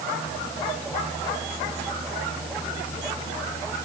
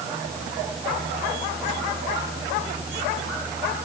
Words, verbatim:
(no speech)